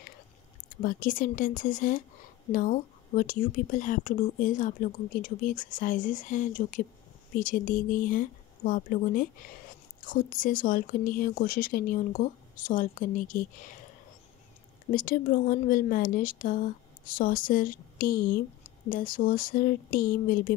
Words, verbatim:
बाकी सेंटेंसेस हैं। Now what you people have to do is, आप लोगों की जो भी एक्सरसाइजेस हैं जो कि पीछे दी गई हैं वो आप लोगों ने ख़ुद से सॉल्व करनी है, कोशिश करनी है उनको सॉल्व करने की। Mister brown will manage the saucer team, the saucer team will be